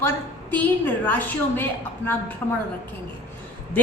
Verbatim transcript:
पर तीन राशियों में अपना भ्रमण रखेंगे।